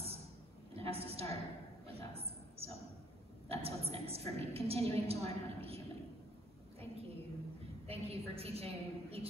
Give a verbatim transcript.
us. And it has to start with us. So that's what's next for me, continuing to learn how to be human. Thank you. Thank you for teaching each